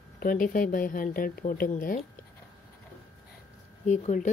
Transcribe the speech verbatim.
twenty five by hundred போட்டுங்க equal to